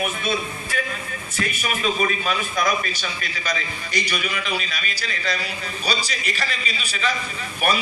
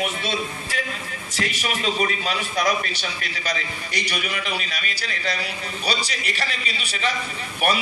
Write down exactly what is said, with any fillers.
মজদুর সেই সমস্ত গরিব মানুষ তারাও পেনশন পেতে পারে এই যোজনাটা উনি নামিয়েছেন, এটা হচ্ছে এখানে কিন্তু সেটা বন্ধ